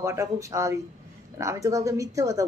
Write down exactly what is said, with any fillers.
হওয়াটা খুব স্বাভাবিক। আমি তো কাউকে মিথ্যে কথা